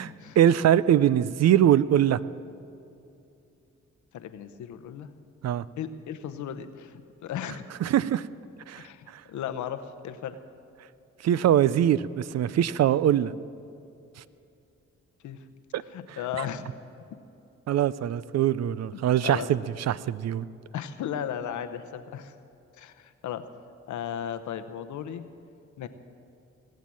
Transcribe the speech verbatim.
ايه الفرق بين الزير والقلة؟ فرق بين الزير والقلة؟ اه ايه إيه الفزورة دي؟ لا ما اعرفش ايه الفرق. في فوازير بس مفيش فواقلة. آه. خلاص خلاص قول قول خلاص مش هحسب دي مش هحسب دي قول. لا لا لا عادي احسبها. خلاص. آه طيب هو دوري. ماشي.